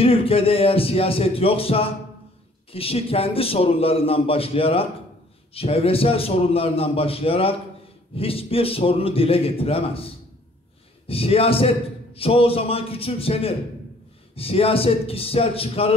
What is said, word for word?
Bir ülkede eğer siyaset yoksa kişi kendi sorunlarından başlayarak, çevresel sorunlarından başlayarak hiçbir sorunu dile getiremez. Siyaset çoğu zaman küçümsenir. Siyaset kişisel çıkarı